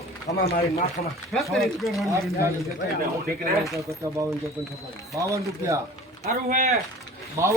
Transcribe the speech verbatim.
ખમા મારી માં ખમા બાવન બાવન રૂપિયા સારું હે બાવન